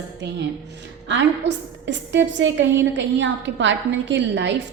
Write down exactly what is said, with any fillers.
सकते हैं। एंड उस स्टेप से कहीं ना कहीं आपके पार्टनर की लाइफ